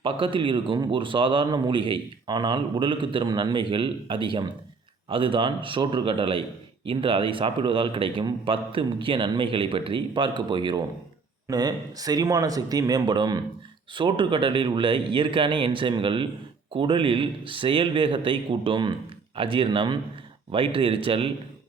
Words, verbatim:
பக்கத்தில் இருக்கும் ஒரு சாதாரண மூலிகை, ஆனால் உடலுக்கு தரும் நன்மைகள் அதிகம். அதுதான் சோற்றுக்கடலை. இன்று அதை சாப்பிடுவதால் கிடைக்கும் பத்து முக்கிய நன்மைகளை பற்றி பார்க்க போகிறோம். ஒன்று, செரிமான சக்தி மேம்படும். சோற்றுக்கடலில் உள்ள இயற்கையான என்சைம்கள் குடலில் செயல் வேகத்தை கூட்டும். அஜீரணம், வயிற்று எரிச்சல்,